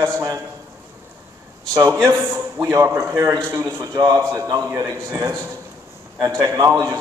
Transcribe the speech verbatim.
assessment. So if we are preparing students for jobs that don't yet exist, and technology is